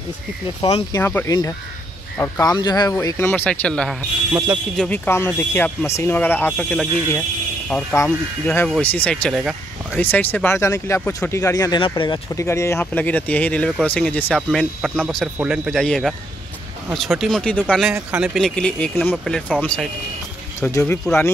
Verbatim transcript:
इसकी प्लेटफॉर्म की यहाँ पर एंड है और काम जो है वो एक नंबर साइड चल रहा है। मतलब कि जो भी काम है देखिए आप, मशीन वगैरह आकर के लगी हुई है और काम जो है वो इसी साइड चलेगा। और इस साइड से बाहर जाने के लिए आपको छोटी गाड़ियाँ लेना पड़ेगा। छोटी गाड़ियाँ यहाँ पे लगी रहती है। यही रेलवे क्रॉसिंग है जिससे आप main Patna Buxar four lane पे जाइएगा। और छोटी मोटी दुकानें हैं खाने पीने के लिए, एक नंबर प्लेटफॉर्म साइड। तो जो भी पुरानी